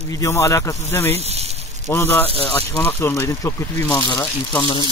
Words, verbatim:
Videoma alakasız demeyin. Onu da açıklamak zorundaydım. Çok kötü bir manzara. İnsanların